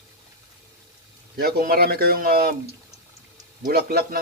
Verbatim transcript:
Kaya kung marami kayong uh, bulaklak ng